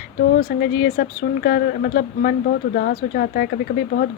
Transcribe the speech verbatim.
तो संगत जी ये सब सुनकर मतलब मन बहुत उदास हो जाता है, कभी-कभी बहुत